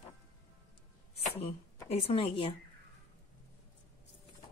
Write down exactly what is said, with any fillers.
Sí, es una guía.